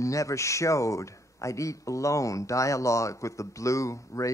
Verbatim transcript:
never showed. I'd eat alone, dialogue with the blue ray.